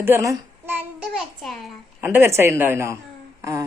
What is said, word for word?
ഇത് പറഞ്ഞ രണ്ട് പെരച്ചായ ഉണ്ടാവിനോ? ആ